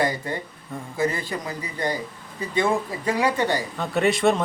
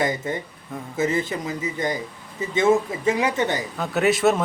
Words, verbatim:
आहे करेश्वर मंदिर जे आहे ते देव जंगलातच आहे. करेश्वर